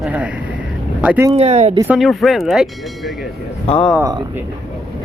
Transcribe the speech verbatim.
Uh-huh. I think uh, this one your friend, right? Yes, very good. Yes. Ah.